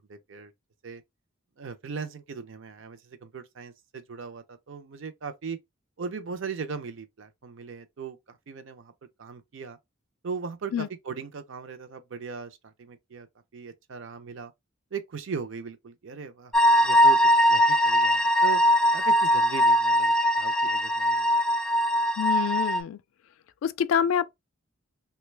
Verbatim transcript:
लेकर जैसे अ, फ्रीलांसिंग की दुनिया में आया मैं जैसे कंप्यूटर साइंस से जुड़ा हुआ था, तो मुझे काफ़ी और भी बहुत सारी जगह मिली, प्लेटफ़ॉर्म मिले हैं, तो काफ़ी मैंने वहाँ पर काम किया। तो वहाँ पर हुँ, काफ़ी कोडिंग का काम रहता था, बढ़िया स्टार्टिंग में किया, काफ़ी अच्छा रहा, मिला। तो एक खुशी हो गई बिल्कुल कि अरे वाह! ये तो कुछ अलग ही चल गया है। तो काफ़ी अच्छी जर्नी रही मतलब उस किताब की वज़ह से मेरी तो। हुँ। उस किताब में आप